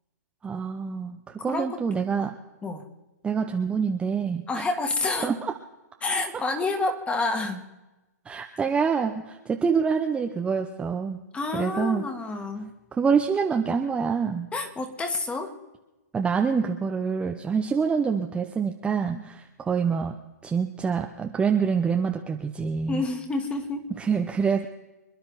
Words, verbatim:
아 그런 그거는 또 것도 내가 뭐. 내가 전문인데 아 해 봤어? 많이 해 봤다. 내가 재택으로 하는 일이 그거였어. 그래서 아. 그거를 십 년 넘게 한 거야. 어땠어? 그러니까 나는 그거를 한 십오 년 전부터 했으니까 거의 뭐 진짜 그랜 그랜 그랜마더 격이지. 그 그래